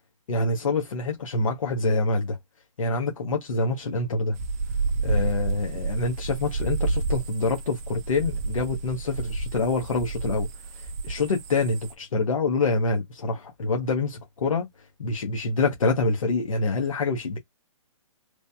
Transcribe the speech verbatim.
يعني صابر في ناحيتكم عشان معاك واحد زي يامال ده. يعني عندك ماتش زي ماتش الانتر ده. آه يعني انت شايف ماتش الانتر، شفت انت ضربته في كورتين جابوا اتنين صفر في الشوط الاول، خرجوا الشوط الاول. الشوط الثاني انت كنتش ترجعوا لولا يامال. بصراحه الواد ده بيمسك الكوره، بيش بيشد لك ثلاثه من الفريق، يعني اقل حاجه بيشد.